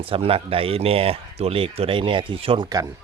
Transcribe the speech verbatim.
สำนักใดแน่ตัวเลขตัวใดแน่ที่ชนกัน